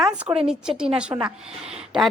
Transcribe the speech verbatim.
Dance করে নিচ্ছে টিনা সোনা।